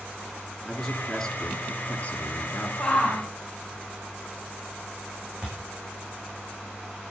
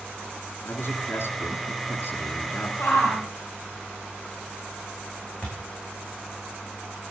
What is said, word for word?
I was desperate for flexible rebalancing.